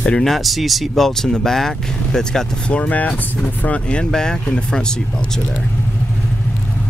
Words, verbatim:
I do not see seat belts in the back, but it's got the floor mats in the front and back, and the front seat belts are there.